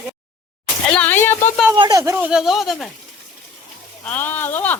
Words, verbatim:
એટલે અહીંયા બબ્બા મોઢે શરૂ છે, જોવો તમે. હા જોવા